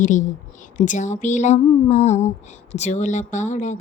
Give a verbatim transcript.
జాబిలమ్మ జోలపాడగా